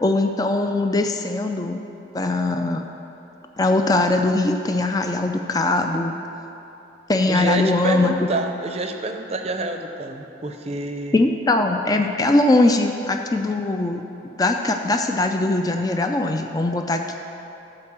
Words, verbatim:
ou então descendo para outra área do Rio, tem Arraial do Cabo, tem Araruama. Eu já ia te perguntar de Arraial do Cabo, porque... Então, é, é longe aqui do, da, da cidade do Rio de Janeiro, é longe, vamos botar aqui.